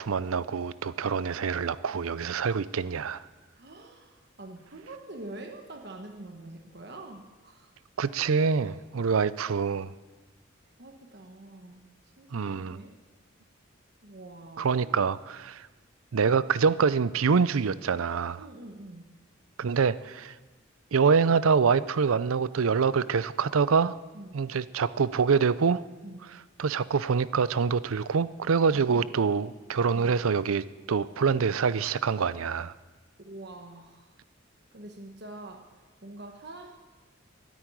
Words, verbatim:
만나고 또 결혼해서 애를 낳고 여기서 살고 있겠냐. 아, 너 폴란드 여행까지 안 해서 만나실 거야? 그치, 우리 와이프. 대박이다. 음, 신기하네. 와. 그러니까 내가 그전까진 비혼주의였잖아. 응, 응, 응. 근데 여행하다 와이프를 만나고 또 연락을 계속 하다가 응, 이제 자꾸 보게 되고 응. 또 자꾸 보니까 정도 들고 그래가지고 또 결혼을 해서 여기 또 폴란드에서 살기 시작한 거 아니야. 우와. 근데 진짜 뭔가